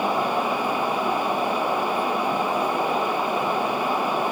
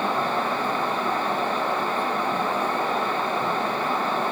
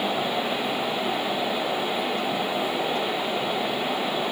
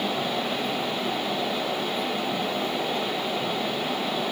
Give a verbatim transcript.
(no speech)